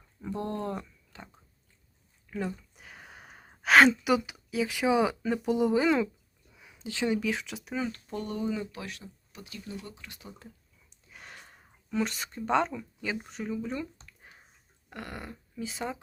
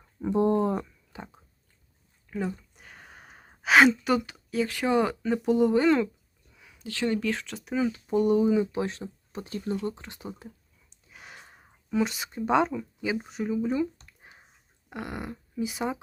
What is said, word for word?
Бо так, добре. Тут, якщо не половину, якщо не більшу частину, то половину точно потрібно використати. Мурскибару я дуже люблю. Місак.